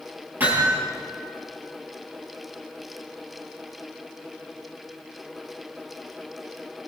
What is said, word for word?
(no speech)